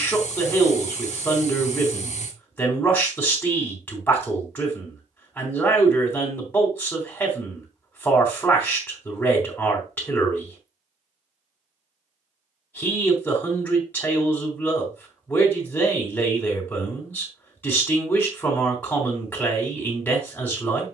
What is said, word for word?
shook the hills with thunder riven, then rushed the steed to battle driven, and louder than the bolts of heaven far flashed the red artillery. He of the hundred tales of love, where did they lay their bones, distinguished from our common clay in death as life?